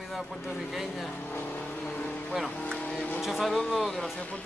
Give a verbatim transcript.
Puertorriqueña. Bueno, eh, muchos saludos, gracias por